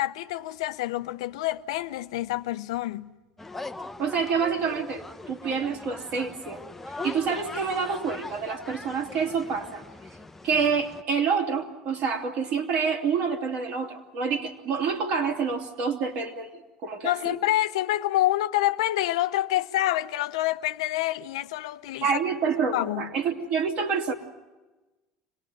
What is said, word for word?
a ti te guste hacerlo porque tú dependes de esa persona. O sea que básicamente tú pierdes tu esencia. Y tú sabes que me he dado cuenta de las personas que eso pasa, que el otro, o sea, porque siempre uno depende del otro, no hay que, muy pocas veces los dos dependen. Como que no, siempre, siempre hay como uno que depende y el otro que sabe que el otro depende de él y eso lo utiliza. Ahí está el problema. Entonces yo he visto personas